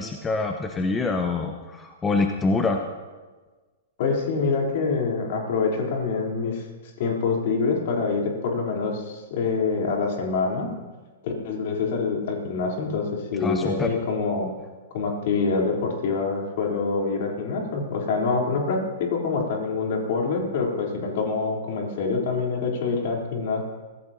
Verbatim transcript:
física preferida o, o lectura? Pues sí, mira que aprovecho también mis tiempos libres para ir por lo menos eh, a la semana, tres veces al, al gimnasio. Entonces Ah, sí, esa es súper. mi como, como actividad deportiva, suelo ir al gimnasio. O sea, no, no practico como tal ningún deporte, pero pues sí me tomo como en serio también el hecho de ir al gimnasio.